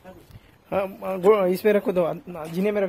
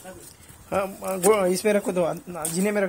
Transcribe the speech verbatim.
हाँ इसमें रखो दो, जिन्हें में